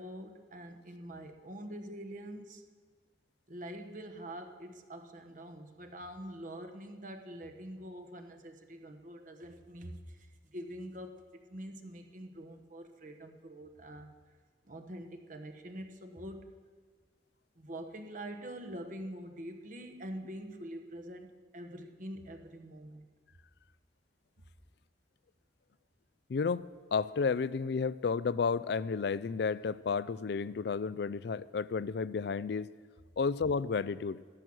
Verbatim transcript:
Out and in my own resilience. Life will have its ups and downs, but I'm learning that letting go of unnecessary control doesn't mean giving up. It means making room for freedom, growth, and authentic connection. It's about walking lighter, loving more deeply, and being fully present every in every moment. You know, after everything we have talked about, I'm realizing that a part of living twenty twenty-five uh, twenty-five behind is also about gratitude.